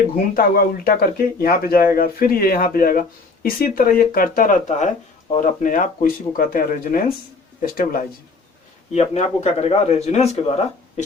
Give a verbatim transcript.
घूमता हुआ उल्टा करके यहाँ पे जाएगा, फिर ये यहाँ पे जाएगा। इसी तरह ये करता रहता है और अपने आप को, इसी को कहते हैं रेजोनेंस स्टेबलाइजिंग। ये अपने आप को क्या करेगा, रेजोनेंस के द्वारा